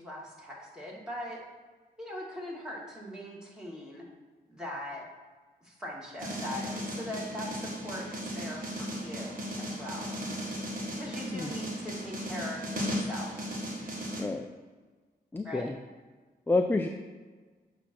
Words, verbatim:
last texted, but you know, it couldn't hurt to maintain that friendship, that so that that support is there for you as well. Because you do need to take care of yourself. Right. Okay. Right? Well, I appreciate